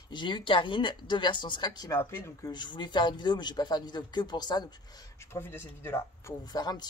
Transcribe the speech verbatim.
J'ai eu Karine de Version Scrap qui m'a appelé, donc euh, je voulais faire une vidéo, mais je vais pas faire une vidéo que pour ça, donc je profite de cette vidéo là pour vous faire un petit